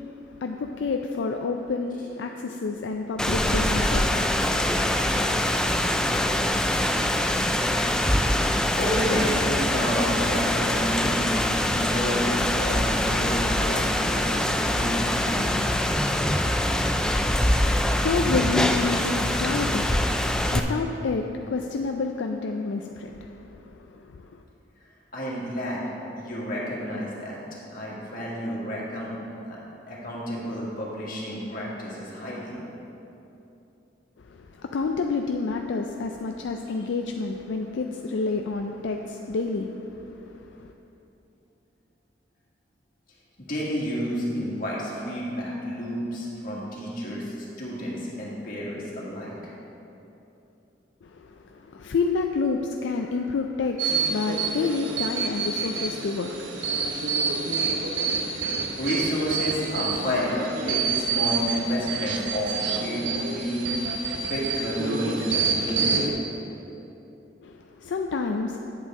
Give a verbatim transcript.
advocate for open access and public without it questionable content may spread. I am glad you recognize that. I value recon- uh, accountable publishing practices highly. Accountability matters as much as engagement when kids rely on text daily. Daily use invites feedback loops from teachers, students, and peers alike. Feedback loops can improve text, but they need time and resources to work. Resources are finite in small investment of we big learning techniques. Sometimes